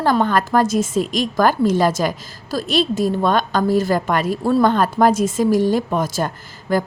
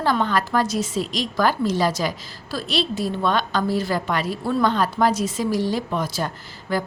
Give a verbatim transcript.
महात्मा जी से एक बार मिला जाए। तो एक दिन वह अमीर व्यापारी उन महात्मा जी से मिलने पहुंचा।